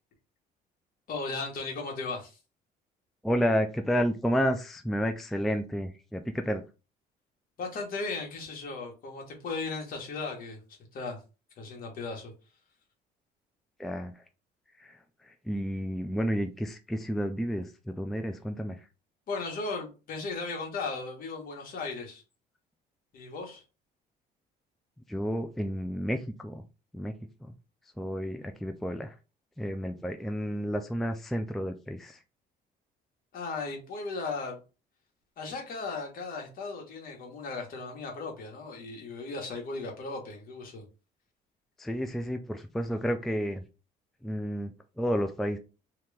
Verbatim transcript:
Hola Anthony, ¿cómo te va? Hola, ¿qué tal, Tomás? Me va excelente. ¿Y a ti qué tal? Bastante bien, qué sé yo, cómo te puede ir en esta ciudad que se está cayendo a pedazos. Ya. Y bueno, ¿y en qué, c- qué ciudad vives? ¿De dónde eres? Cuéntame. Bueno, yo pensé que te había contado, vivo en Buenos Aires. ¿Y vos? Yo en México, México. Soy aquí de Puebla, en el país, en la zona centro del país. Ah, y Puebla, allá cada, cada estado tiene como una gastronomía propia, ¿no? Y, y bebidas alcohólicas propias incluso. Sí, sí, sí, por supuesto. Creo que mm, todos los países.